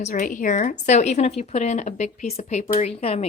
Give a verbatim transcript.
is right here. So even if you put in a big piece of paper, you gotta make